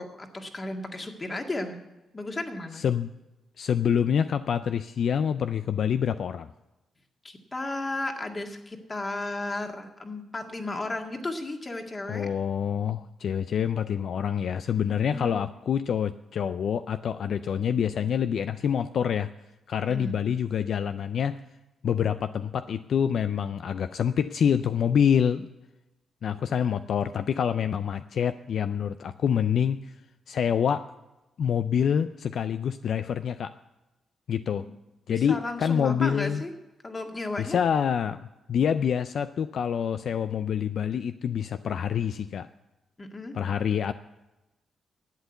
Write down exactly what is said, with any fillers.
atau sekalian pakai supir aja? Bagusan yang mana? Se sebelumnya Kak Patricia mau pergi ke Bali berapa orang? Kita ada sekitar empat lima orang gitu sih, cewek-cewek. Oh, cewek-cewek empat lima orang ya. Sebenarnya kalau Mm-mm, aku cowok-cowok atau ada cowoknya biasanya lebih enak sih motor ya. Karena di mm-mm. Bali juga jalanannya beberapa tempat itu memang agak sempit sih untuk mobil. Nah, aku saya motor, tapi kalau memang macet ya menurut aku mending sewa mobil sekaligus drivernya, Kak. Gitu. Jadi Bisa kan langsung lama mobil nggak sih kalau nyewanya? bisa dia biasa tuh kalau sewa mobil di Bali itu bisa per hari sih, Kak. Mm-mm. Per hari